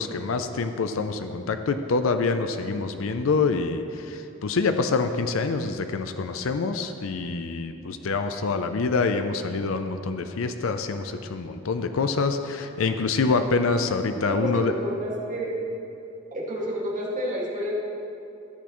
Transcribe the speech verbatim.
que más tiempo estamos en contacto y todavía nos seguimos viendo y pues sí, ya pasaron quince años desde que nos conocemos y pues llevamos toda la vida y hemos salido a un montón de fiestas y hemos hecho un montón de cosas e inclusive apenas ahorita uno de...